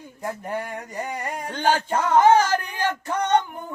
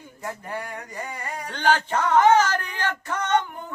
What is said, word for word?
लाचारी अखा